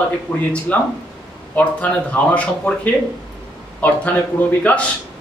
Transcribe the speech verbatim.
আগে পড়িয়েছিলাম অর্থায়নের ধারণা সম্পর্কে, অর্থায়নের ক্রমবিকাশ